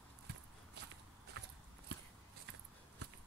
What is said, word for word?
(no speech)